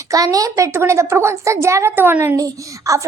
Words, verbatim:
కానీ పెట్టుకునేటప్పుడు కొంచెం జాగ్రత్తగా ఉండండి. ఆ